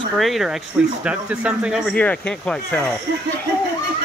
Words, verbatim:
sprayed or actually stuck to something over here. I can't quite tell.